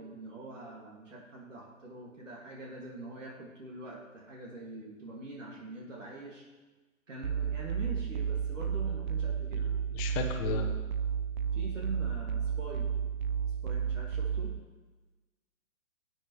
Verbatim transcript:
ان هو مش عارف حد حط له كده حاجه لازم ان هو ياخد طول الوقت حاجه زي الدوبامين عشان يفضل عايش. كان يعني ماشي بس برضه ما كانش قد كده. مش فاكره ده. في فيلم سباي، سباي مش عارف شفته؟